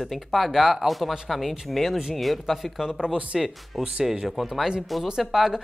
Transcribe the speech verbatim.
você tem que pagar automaticamente menos dinheiro, tá ficando para você. Ou seja, quanto mais imposto você paga,